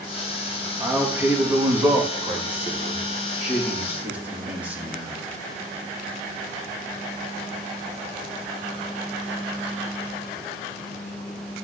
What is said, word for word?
I'll pay the villains off, cried the sailor, shaking his fist in a menacing manner.